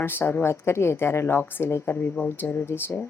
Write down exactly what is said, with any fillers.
શરૂઆત કરીએ ત્યારે લોક સિલાઈ કરવી બહુ જરૂરી છે।